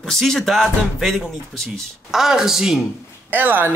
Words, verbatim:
Precieze datum weet ik nog niet precies. Aangezien Ella en